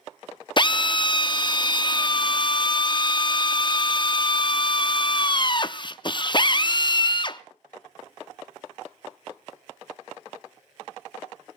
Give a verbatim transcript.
(no speech)